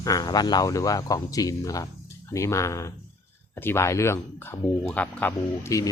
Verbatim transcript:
อ่าบ้านเราหรือว่าของจีนนะครับอันนี้มาอธิบายเรื่องคาบูครับคาบูที่มี